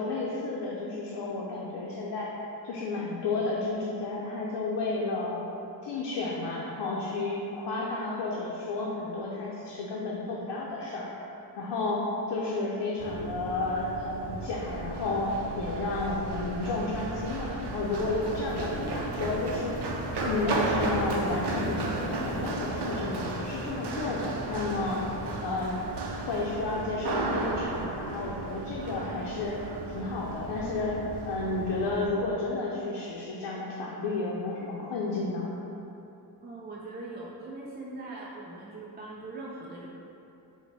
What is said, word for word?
类似的，就是说我感觉现在就是蛮多的政治家，他就为了竞选嘛，然后去夸大或者说很多他其实根本做不到的事儿，然后就是非常的呃假，然后也让民众伤心嘛。然后如果有这样的比方说，就是他们要是要完成民主的话，那么就是这么做的，那么呃会需要接受调查。那我觉得这个还是挺好的，但是嗯，你觉得如果真的去实施这样的法律，有没有什么困境呢？嗯，我觉得有，因为现在我们就是帮助任何的